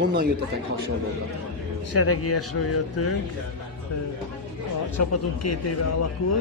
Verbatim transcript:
Honnan jöttetek hasonlókat? Seregiesről jöttünk, a csapatunk két éve alakult.